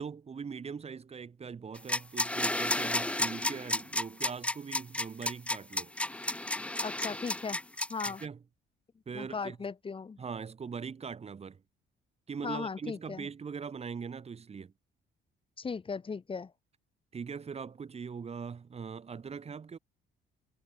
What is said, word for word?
तो वो भी मीडियम साइज़ का एक प्याज बहुत है, तो उसको है तो प्याज को भी बारीक काट लो। अच्छा ठीक है। हाँ ठीक है, मैं फिर काट इस, लेती हूँ। हाँ इसको बारीक काटना पर कि हाँ मतलब हाँ अपन इसका ठीक है। पेस्ट वगैरह बनाएंगे ना, तो इसलिए। ठीक है ठीक है। ठीक है, फिर आपको चाहिए होगा अ, अदरक है आपके?